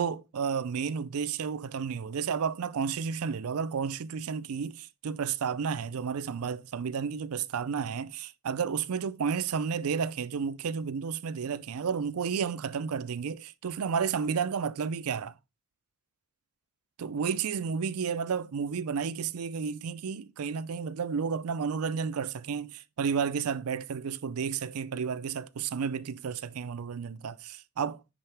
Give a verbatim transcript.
Main उद्देश्य है वो खत्म नहीं हो। जैसे अब अपना कॉन्स्टिट्यूशन ले लो, अगर कॉन्स्टिट्यूशन की जो प्रस्तावना है, जो हमारे संवा- संविधान की जो प्रस्तावना है, अगर उसमें जो पॉइंट्स हमने दे रखे हैं, जो मुख्य जो बिंदु उसमें दे रखे हैं, अगर उनको ही हम खत्म कर देंगे तो फिर हमारे संविधान का मतलब ही क्या रहा। तो वही चीज मूवी की है, मतलब मूवी बनाई किस लिए गई थी कि कहीं ना कहीं मतलब लोग अपना मनोरंजन कर सकें, परिवार के साथ बैठ करके उसको देख सकें, परिवार के साथ कुछ समय व्यतीत कर सकें मनोरंजन का। अब